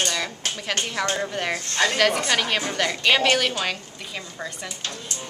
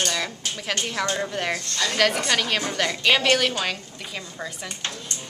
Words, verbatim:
there, Mackenzie Howard over there, Desi Cunningham over there, and Bailey Hoying, the camera person.